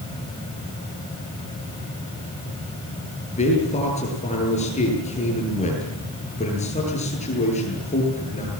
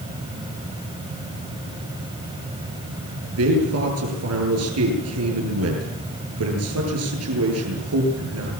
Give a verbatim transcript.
Vague thoughts of final escape came and went, but in such a situation, hope could not